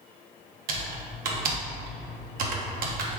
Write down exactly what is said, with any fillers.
(no speech)